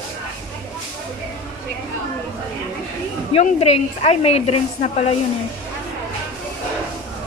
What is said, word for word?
Yung drinks, ay may drinks na pala yun eh.